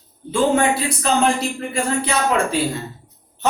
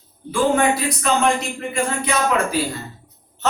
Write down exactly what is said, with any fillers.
दो मैट्रिक्स का मल्टीप्लिकेशन क्या पढ़ते हैं?